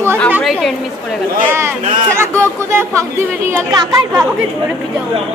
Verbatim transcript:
আমরাই train miss করে গেলাম। সেটা গোকুলে ফাঁক দিবে কাকার বাবাকে ধরে পিটাবো।